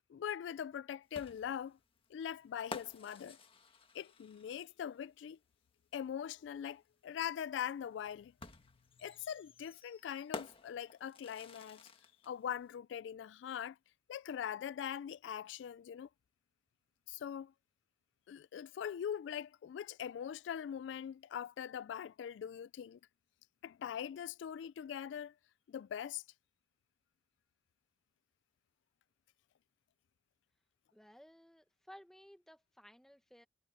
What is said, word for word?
but with a protective love left by his mother. It makes the victory emotional, like rather than the violent. It's a different kind of like a climax, a one rooted in a heart, like rather than the actions, you know. So, uh, for you, like which emotional moment after the battle do you think uh, tied the story together the best? Well, for me, the final film.